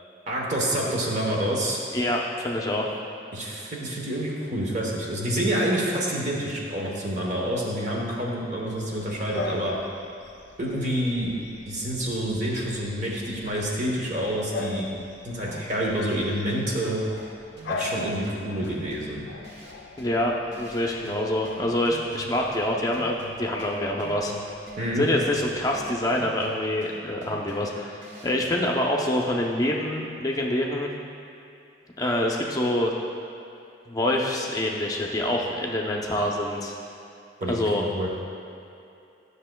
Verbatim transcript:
Arctos Zapdos und Lamados. Ja, finde ich auch. Ich finde find die irgendwie cool, ich weiß nicht. Also die sehen ja eigentlich fast identisch auch zueinander aus und die haben kaum irgendwas zu unterscheiden, aber irgendwie, die sind so, sehen schon so mächtig, majestätisch aus, die sind halt Herr über so Elemente, das ist schon irgendwie cool gewesen. Ja, sehe ich genauso. Also ich, ich mag die auch, die haben, die haben irgendwie immer was. Mhm. Sind jetzt nicht so krass Design, aber irgendwie äh, haben die was. Äh, ich finde aber auch so von den Nebenlegendären, äh, es gibt so Wolfsähnliche, die auch elementar sind. Also,